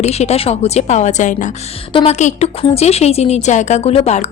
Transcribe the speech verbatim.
সেটা সহজে পাওয়া যায় না। তোমাকে একটু খুঁজে সেই জিনিস জায়গাগুলো বার